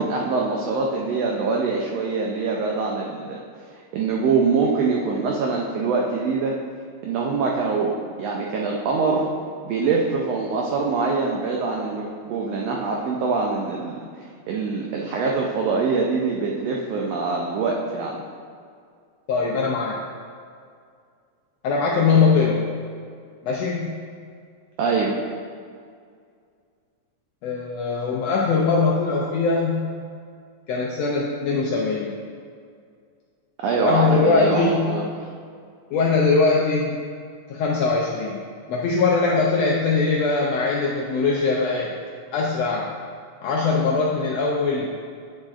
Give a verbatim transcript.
إحدى المسارات اللي هي العُليا شوية، اللي هي بعيدة عن ال النجوم. ممكن يكون مثلًا في الوقت دي ده إن هُم كانوا يعني كان القمر بيلف في مسار معين بعيد عن النجوم، لأن إحنا عارفين طبعًا إن ال ال الحاجات الفضائية دي دي بتلف مع الوقت يعني. طيب انا معاك، انا معاك ان هم طلعوا. ماشي. أيوه. آه، هم اخر مره طلعوا فيها كانت سنه اتنين وسبعين. أيوه واحنا أعتقد أيوه على دلوقتي ما أتذكر. واحنا دلوقتي في خمسة وعشرين. مفيش ولا رحله طلعت تاني. ليه بقى؟ مع ان التكنولوجيا بقت اسرع عشر مرات من الاول،